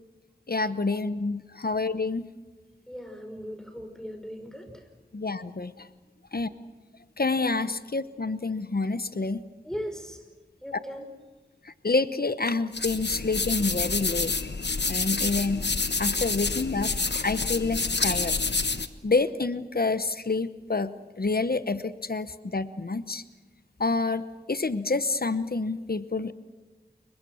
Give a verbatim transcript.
Yeah, good evening. How are you doing? Yeah, I'm good. Hope you're doing good. Yeah, good. Uh, can I ask you something honestly? Yes, you can. Lately, I have been sleeping very late, and even after waking up, I feel like tired. Do you think uh, sleep uh, really affects us that much, or is it just something people